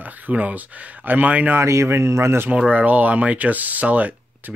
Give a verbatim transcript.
who knows? I might not even run this motor at all. I might just sell it.